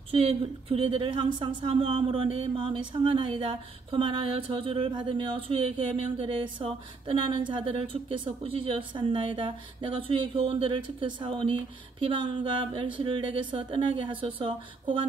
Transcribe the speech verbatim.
주의 규례들을 항상 사모함으로 내 마음이 상하나이다. 교만하여 저주를 받으며 주의 계명들에서 떠나는 자들을 주께서 꾸짖어 샀나이다. 내가 주의 교훈들을 지켜 사오니 비방과 멸시를 내게서 떠나게 하소서. 고간